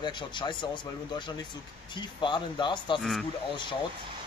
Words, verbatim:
Das Werk schaut scheiße aus, weil du in Deutschland nicht so tief baden darfst, dass mhm. es gut ausschaut.